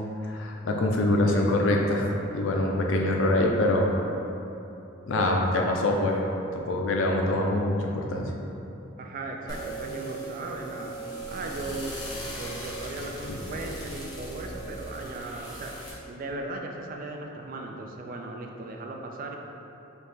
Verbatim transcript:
la configuración correcta. Y bueno, un pequeño error ahí, pero nada, ya pasó, pues. Tampoco que le damos tomar mucha importancia. Ajá, exacto. Hasta que no saben, ah, yo, yo, yo todavía no tengo cuenta ni todo eso, pero ah, ya, o sea, de verdad ya se sale de nuestras manos. Entonces, bueno, listo, déjalo pasar.